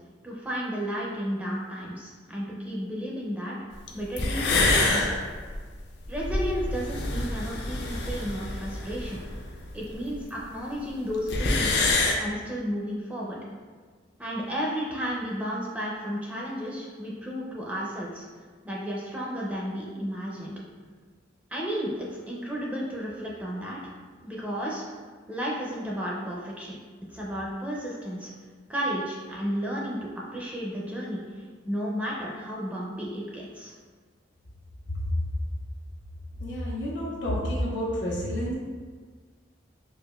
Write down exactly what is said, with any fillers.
to find the light in dark times and to keep believing that better days are coming. Resilience doesn't mean never feeling pain or frustration. It means acknowledging those feelings and still moving forward. And every time we bounce back from challenges, we prove to ourselves that we are stronger than we imagined. I mean, it's incredible to reflect on that because life isn't about perfection, it's about persistence, courage, and learning to appreciate the journey no matter how bumpy it gets. Yeah, you know, talking about resilience